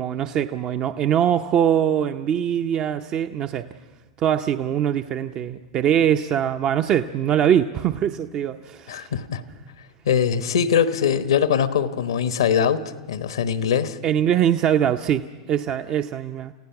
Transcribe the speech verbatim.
como, no sé, como eno enojo, envidia, ¿sí? No sé, todo así, como uno diferente, pereza, va, no sé, no la vi, por eso te digo. Eh, sí, creo que se, yo lo conozco como Inside Out, en- o sea, en inglés. En inglés es Inside Out, sí, esa, esa misma.